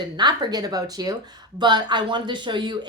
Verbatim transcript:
Did not forget about you, but I wanted to show you